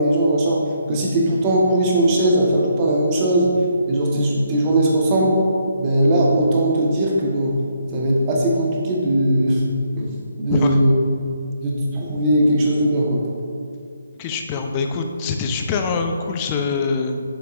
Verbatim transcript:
maison, machin, que si t'es tout le temps cloué sur une chaise à faire tout le temps la même chose, et genre tes, tes journées se ressemblent, ben là, autant te dire que bon, ça va être assez compliqué de, de, Ouais. de te trouver quelque chose de bien, quoi. Ok, super. Bah écoute, c'était super euh, cool ce,